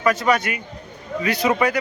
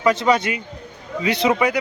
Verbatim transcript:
पाची भाजी वीस रुपये ते